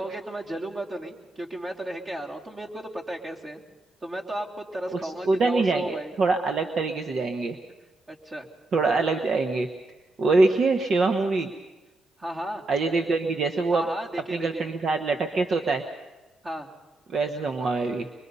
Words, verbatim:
तो मैं जलूंगा तो नहीं, क्योंकि मैं तो रह के आ रहा हूँ, तो मेरे को तो पता है कैसे है, तो मैं तो आपको तरस खाऊंगा। उधर नहीं जाएंगे, थोड़ा अलग तरीके से जाएंगे। अच्छा, थोड़ा अलग जाएंगे। वो देखिए शिवा मूवी, हाँ हाँ अजय देवगन की, जैसे वो हाँ, हाँ, अपनी गर्लफ्रेंड के साथ लटक के सोता है, हाँ वैसे समूह में भी